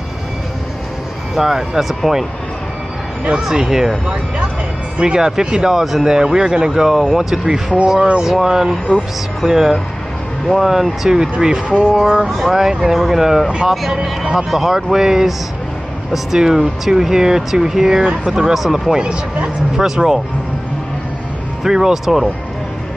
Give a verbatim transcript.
Alright, that's the point. Let's see here. We got fifty dollars in there. We are going to go one, two, three, four. One, oops, clear. One, two, three, four. Right, and then we're going to hop, hop the hard ways. Let's do two here, two here, and put the rest on the point. First roll. Three rolls total.